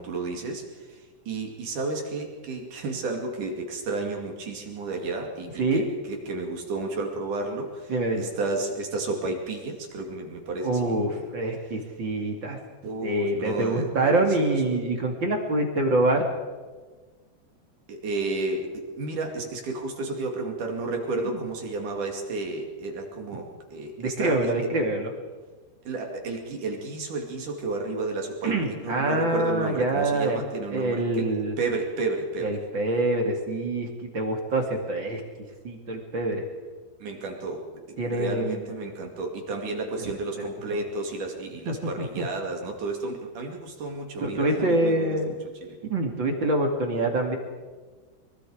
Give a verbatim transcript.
tú lo dices. Y, y sabes que, que, que es algo que extraño muchísimo de allá y ¿sí? que, que, que me gustó mucho al probarlo. Dime. Estas, estas sopaipillas, creo que me, me parece así. Uf, exquisitas. Uf, sí, no, ¿te gustaron? ¿Y, ¿Y con qué las pudiste probar? Eh, mira, es, es que justo eso te iba a preguntar, no recuerdo cómo se llamaba este, era como... Eh, descríbelo, descríbelo. La, el, el guiso, el guiso que va arriba de la sopa. No, ah, no recuerdo el nombre, ya, ¿cómo se llama? Tiene un nombre. El pebre, pebre, pebre. El pebre, sí, te gustó, ¿cierto? Es exquisito el pebre. Me encantó, ¿tiene... realmente me encantó. Y también la cuestión de los completos y las, y, y las parrilladas, ¿no? Todo esto, a mí me gustó mucho. Mira, ¿Tuviste, me gustó mucho Chile. ¿Tuviste la oportunidad también